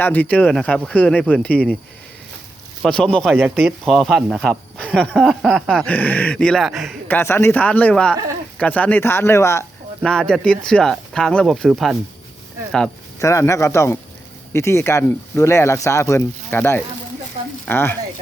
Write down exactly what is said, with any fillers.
ตามที่เจอนะครับคือในพื้นที่นี่ผสมบ่ค่อยอยากติดพอพันธุ์นะครับ นี่แหละการสันนิษฐานเลยว่าการสันนิษฐานเลยว่าน่าจะติดเชื้อทางระบบสืบพันธุ์ครับฉะนั้นถ้าก็ต้องวิธีการดูแลรักษาเพิ่นก็ได้อ่ะ